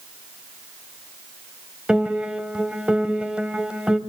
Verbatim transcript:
(no speech)